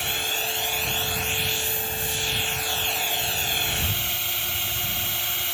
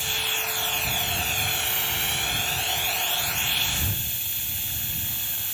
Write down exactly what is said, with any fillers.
(no speech)